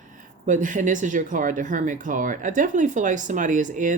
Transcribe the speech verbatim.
But, and this is your card, the Hermit card. I definitely feel like somebody is in